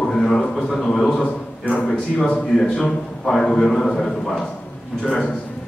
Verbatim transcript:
generó respuestas novedosas y reflexivas y de acción para el gobierno de las áreas urbanas. Muchas gracias.